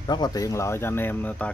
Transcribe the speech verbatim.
rất là tiện lợi cho anh em ta